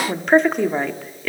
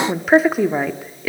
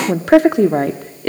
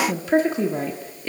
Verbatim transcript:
when perfectly ripe,